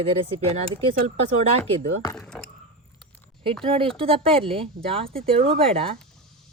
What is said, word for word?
ಇದೆ ರೆಸಿಪಿಯನ್ನು. ಅದಕ್ಕೆ ಸ್ವಲ್ಪ ಸೋಡಾ ಹಾಕಿದ್ದು. ಹಿಟ್ಟು ನೋಡಿ ಇಷ್ಟು ದಪ್ಪ ಇರಲಿ, ಜಾಸ್ತಿ ತೆಳು ಬೇಡ.